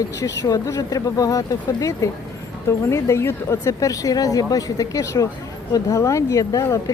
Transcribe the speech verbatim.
Чи що, дуже треба багато ходити, то вони дають, оце перший раз я бачу таке, що от Голландія дала